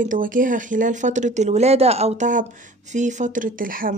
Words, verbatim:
تواجهها خلال فترة الولادة أو تعب في فترة الحمل.